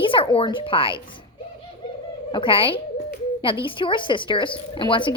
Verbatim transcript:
These are orange pies. Okay? Now, these two are sisters. And once again,